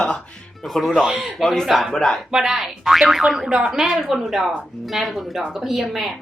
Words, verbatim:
เป็นคนอุดรเราอีสานบ่ได้บ่ได้เป็นคนอุดรแม่เป็นคนอุดรแม่เป็นคนอุดรก็ไปเยี่ยมแม่